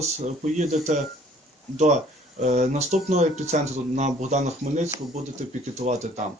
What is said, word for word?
Поїдете до наступного епіцентру на Богдана Хмельницького, будете пікетувати там.